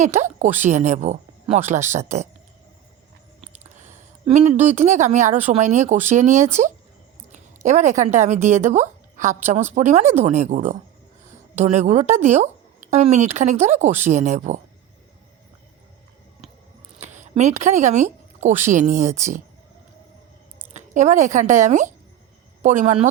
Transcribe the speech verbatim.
এটা কষিয়ে নেব মশলার সাথে। মিনিট দুই তিনেক আমি আরও সময় নিয়ে কষিয়ে নিয়েছি। এবার এখানটায় আমি দিয়ে দেব হাফ চামচ পরিমাণে ধনে গুঁড়ো। ধনে গুঁড়োটা দিয়েও আমি মিনিট খানিক ধরে কষিয়ে নেব। মিনিট খানিক আমি কষিয়ে নিয়েছি। এবার এখানটায় আমি পরিমাণ মতো